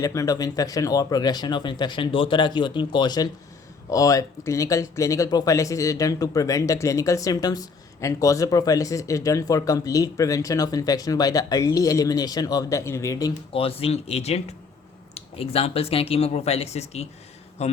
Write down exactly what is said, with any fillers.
Development of infection और progression of infection दो तरह की होती हैं, कॉजल और clinical. Clinical प्रोफाइलिसिस is done to prevent the clinical symptoms and causal प्रोफाइलिसिस is done for complete prevention of infection by the early elimination of the invading causing agent. Examples क्या हैं chemo प्रोफाइलिसिस की?